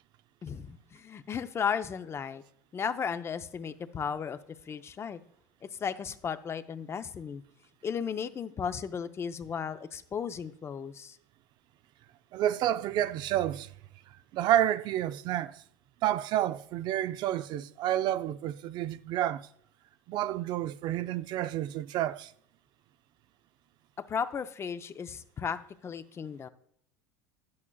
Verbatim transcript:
And fluorescent light. Never underestimate the power of the fridge light. It's like a spotlight on destiny, illuminating possibilities while exposing flaws. And let's not forget the shelves. The hierarchy of snacks. Top shelves for daring choices, eye level for strategic grabs, bottom drawers for hidden treasures or traps. A proper fridge is practically a kingdom.